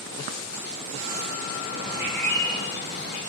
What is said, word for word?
(no speech)